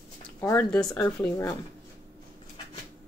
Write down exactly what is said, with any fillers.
or this earthly realm.